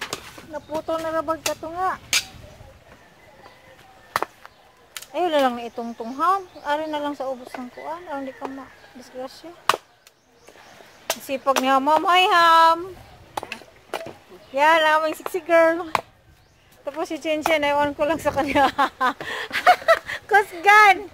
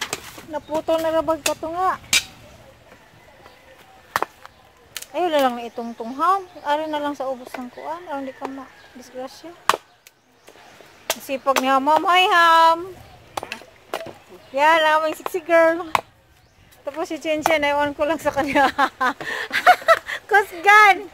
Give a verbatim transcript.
Naputol na rabag ka to nga. Ayun na lang na itong tungham. Ari na lang sa ubos ng kuan. Aron di ka ma-disgrasya. Sipag ni Ham. Hi Ham! Yan, aming sexy girl. Tapos si Chen Chen, ewan ko lang sa kanya. Kusgan!